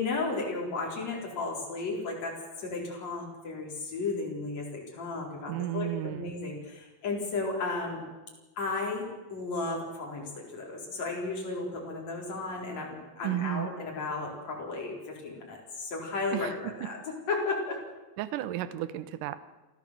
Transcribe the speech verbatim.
You know that you're watching it to fall asleep, like, that's so they talk very soothingly as they talk about this, like, it's Mm. amazing, and so, um, I love falling asleep to those, so I usually will put one of those on, and I'm I'm Mhm. out in about probably fifteen minutes, so highly recommend that. Definitely have to look into that.